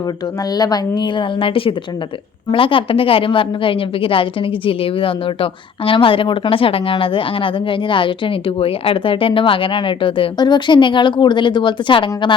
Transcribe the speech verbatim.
വിട്ടു. നല്ല ഭംഗിയിൽ നന്നായിട്ട് ചെയ്തിട്ടുണ്ടത്. നമ്മൾ ആ കർട്ടൻ്റെ കാര്യം പറഞ്ഞു കഴിഞ്ഞപ്പോഴേക്ക് രാജുട്ടൻ എനിക്ക് ജിലേബി തന്നു കേട്ടോ. അങ്ങനെ മധുരം കൊടുക്കുന്ന ചടങ്ങാണത്. അങ്ങനെ അതും കഴിഞ്ഞ് രാജുട്ടൻ എണീറ്റ് പോയി. അടുത്തായിട്ട് എൻ്റെ മകനാണ് കേട്ടോ ഇത്. ഒരുപക്ഷെ എന്നെക്കാൾ കൂടുതൽ ഇതുപോലത്തെ ചടങ്ങൊക്കെ